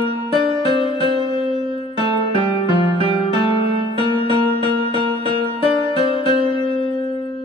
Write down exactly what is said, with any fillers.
(no speech)